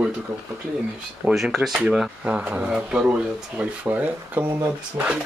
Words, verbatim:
Только вот поклеенные все. Очень красиво. Ага. Пароль от Wi-Fi, кому надо смотреть.